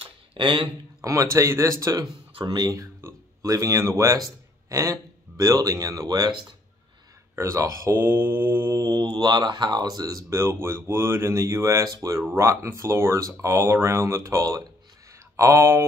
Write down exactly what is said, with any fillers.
And I'm going to tell you this too, from me living in the West and building in the West, there's a whole lot of houses built with wood in the U S with rotten floors all around the toilet. All